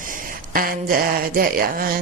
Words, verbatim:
and uh, they, uh,